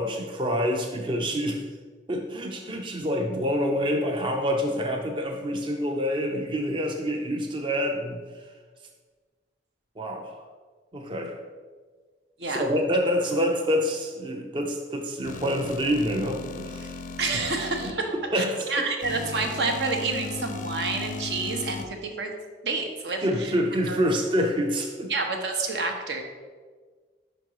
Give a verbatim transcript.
She cries because she's she's like blown away by how much has happened every single day, and he has to get used to that. And wow. Okay. Yeah. So that, that, that's that's that's that's that's your plan for the evening, huh? yeah, that's my plan for the evening: some wine and cheese and fifty-first dates with fifty-first dates. Yeah, with those two actors.